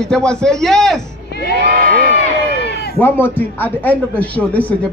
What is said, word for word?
They will say yes. Yes. One more thing. At the end of the show, listen.